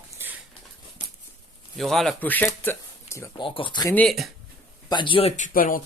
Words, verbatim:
Il y aura la pochette qui va pas encore traîner, pas durer depuis pas longtemps.